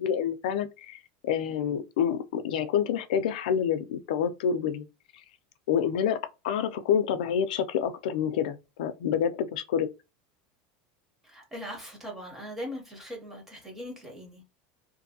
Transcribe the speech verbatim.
لإن فعلًا آمم م يعني كنت محتاجة حل للتوتر وال وإن أنا أعرف أكون طبيعية بشكل أكتر من كده، فبجد باشكرِك. العفو طبعًا، أنا دايمًا في الخدمة، تحتاجيني تلاقيني.